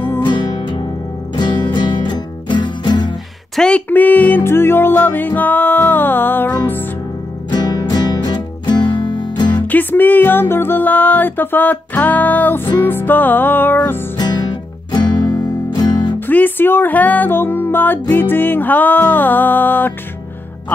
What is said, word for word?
Take me into your loving arms. Kiss me under the light of a thousand stars. Place your head on my beating heart.